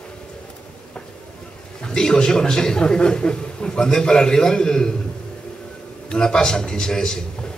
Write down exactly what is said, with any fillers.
Digo yo, no sé. Cuando es para el rival, no la pasan quince veces.